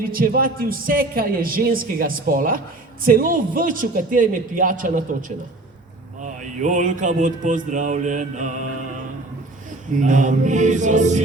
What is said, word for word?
Pričevati vse, kar je ženskega spola, celo vrč, v katerem je pijača natočena. A Jolka bod pozdravljena, na mizo si